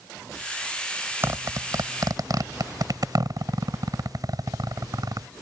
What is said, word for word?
(no speech)